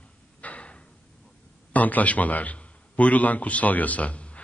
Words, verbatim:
Antlaşmalar. Buyurulan kutsal yasa.